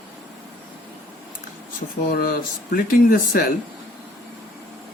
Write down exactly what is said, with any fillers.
So for uh, splitting the cell,